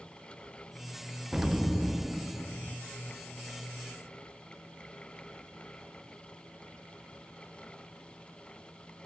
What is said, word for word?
(no speech)